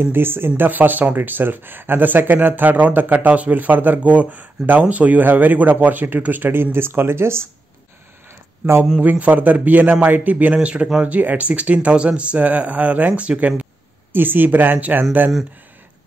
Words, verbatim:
in this in the first round itself, and the second and third round the cutoffs will further go down, so you have very good opportunity to study in these colleges. Now moving further, B N M I T, B N M Institute of Technology at sixteen thousand uh, ranks, you can E C E branch, and then